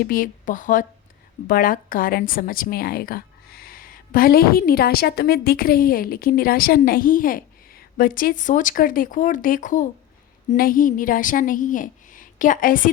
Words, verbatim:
भी एक बहुत बड़ा कारण समझ में आएगा। भले ही निराशा तुम्हें दिख रही है, लेकिन निराशा नहीं है। बच्चे सोच कर देखो और देखो, नहीं, निराशा नहीं है। क्या ऐसी